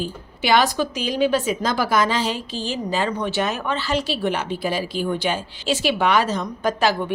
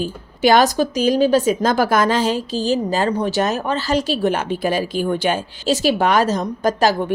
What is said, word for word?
प्याज को तेल में बस इतना पकाना है कि ये नरम हो जाए और हल्की गुलाबी कलर की हो जाए। इसके बाद हम पत्ता गोभी